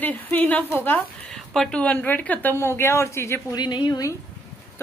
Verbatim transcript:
Enough होगा, पर two hundred खत्म हो गया और चीजें पूरी नहीं हुई।